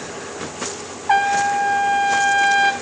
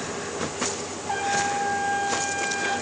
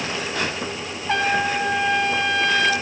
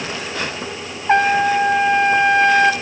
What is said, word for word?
(no speech)